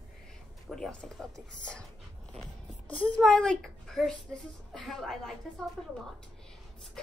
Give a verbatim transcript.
What do y'all think about these? This is my like purse. This is how I like this outfit a lot.